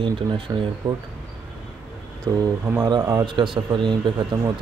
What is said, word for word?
International airport. तो हमारा आज का सफ़र यहीं पे ख़त्म होता है।